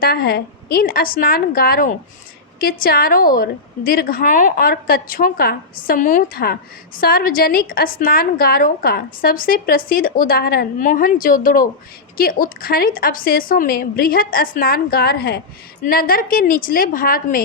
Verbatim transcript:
है। इन स्नानगारों के चारों ओर दीर्घाओं और कक्षों का समूह था। सार्वजनिक स्नानगारों का सबसे प्रसिद्ध उदाहरण मोहनजोदड़ो के उत्खनन अवशेषों में बृहत स्नानगार है। नगर के निचले भाग में